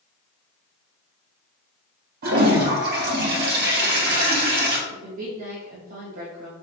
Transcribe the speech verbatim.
If you made like and find breadcrumbs.